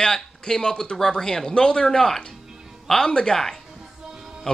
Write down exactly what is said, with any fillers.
that came up with the rubber handle. No, they're not. I'm the guy.